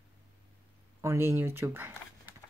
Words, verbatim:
only in YouTube.